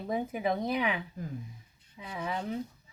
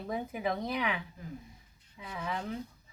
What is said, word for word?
เบิ่งสิดอกหญ้าอืมสาม